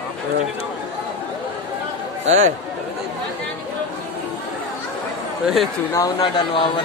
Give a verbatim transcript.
है चूना उना डलवा